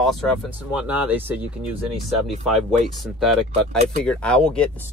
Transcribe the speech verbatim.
cross reference and whatnot, they said you can use any seventy-five weight synthetic, but I figured I will get